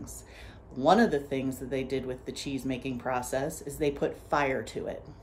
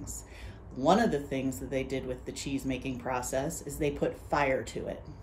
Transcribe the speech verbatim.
One of the things that they did with the cheese making process is they put fire to it.